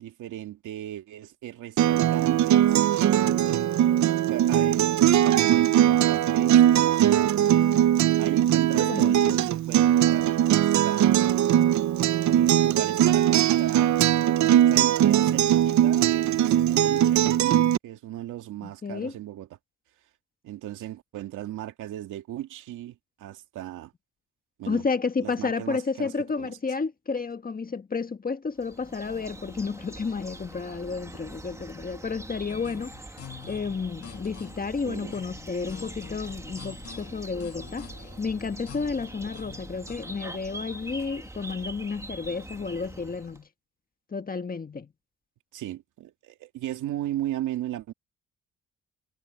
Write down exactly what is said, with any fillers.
diferentes eh, restaurantes. Ahí, ahí encuentras todo, incluso puedes encontrar que es uno de los más Ok. caros en Bogotá. Entonces encuentras marcas desde Gucci hasta, O bueno, sea que si las pasara marcas por más ese caras centro que tú conozcas. comercial, creo con mi se- presupuesto solo pasar a ver, porque no creo que me vaya a comprar algo dentro de ese centro comercial. Pero estaría bueno em, visitar y bueno, conocer un poquito, un poquito sobre Bogotá. Me encanta eso de la zona rosa, creo que me veo allí tomándome unas cervezas o algo así en la noche. Totalmente. Sí, eh, y es muy, muy ameno el